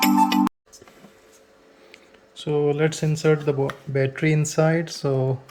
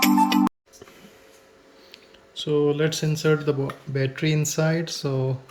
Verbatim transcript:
So let's insert the battery inside. So